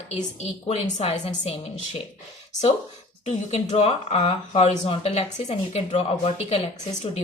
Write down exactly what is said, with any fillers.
is equal in size and same in shape. So to, you can draw a horizontal axis and you can draw a vertical axis to